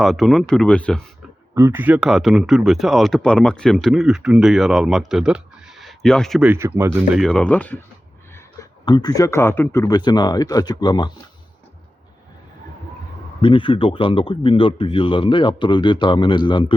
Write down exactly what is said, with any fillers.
Hatun'un türbesi. Gülçiçek Hatun'un türbesi altı parmak semtinin üstünde yer almaktadır. Yaşçıbey çıkmazında yer alır. Gülçiçek Hatun türbesine ait açıklama. bin üç yüz doksan dokuz bin dört yüz yıllarında yaptırıldığı tahmin edilen